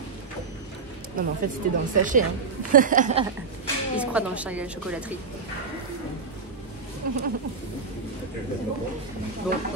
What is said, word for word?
Non, mais en fait, c'était dans le sachet. Hein. Il se croit dans le Charlie à la chocolaterie. Bon.